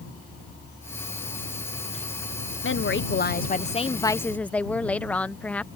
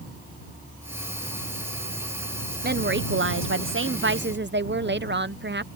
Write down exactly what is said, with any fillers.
Men were equalized by the same vices as they were later on, perhaps